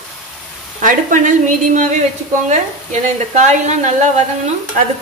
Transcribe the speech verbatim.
அடுப்பணல் மீடியமாவே வச்சுக்கோங்க. ஏன்னா இந்த காயெல்லாம் நல்லா வதங்கணும். அது